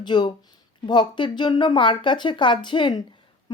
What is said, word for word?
ভক্তের জন্য মার কাছে কাঁদছেন,